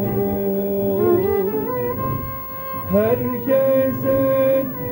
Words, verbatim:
Herkese